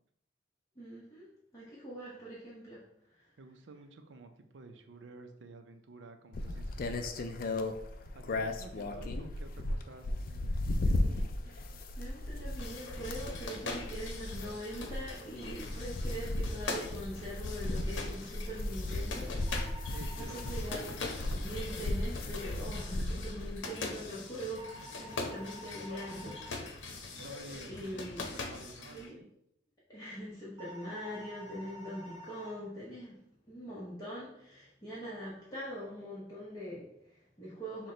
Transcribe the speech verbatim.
Ujú. ¿A qué jugás, por ejemplo? Me gustan mucho como tipo de shooters, de aventura, como Assassin's Creed. Deniston Hill, ¿A ti Grass a ti Walking. como qué otra cosa haces en el tiempo libre? Me gustan los videojuegos, pero tiene que es los noventa y puedes creer que todavía conservo de lo que es un Super Nintendo. Sí, No sé si igual bien tenés, pero oh, el Super Nintendo los juegos prácticamente blandos. no hay Y sí, Super Mario, tenés Donkey Kong, tenés un montón y han adaptado un montón de, de juegos